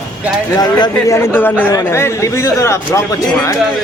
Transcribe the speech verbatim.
বিরিয়ানির দোকান